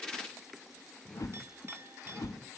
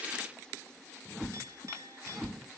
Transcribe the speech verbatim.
(no speech)